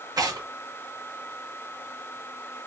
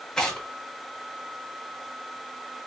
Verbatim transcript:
(no speech)